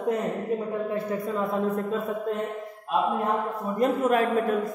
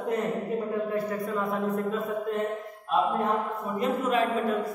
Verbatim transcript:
हैं, इनके मेटल का एक्सट्रैक्शन आसानी से कर सकते हैं। आपने यहाँ पर सोडियम क्लोराइड मेटल